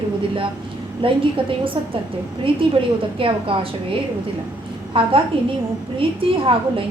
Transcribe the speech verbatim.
ಇರುವುದಿಲ್ಲ. ಲೈಂಗಿಕತೆಯು ಸತ್ತಂತೆ, ಪ್ರೀತಿ ಬೆಳೆಯುವುದಕ್ಕೆ ಅವಕಾಶವೇ ಇರುವುದಿಲ್ಲ. ಹಾಗಾಗಿ ನೀವು ಪ್ರೀತಿ ಹಾಗೂ ಲೈಂಗಿಕ